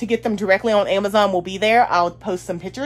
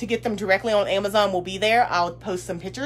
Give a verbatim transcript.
to get them directly on Amazon will be there. I'll post some pictures.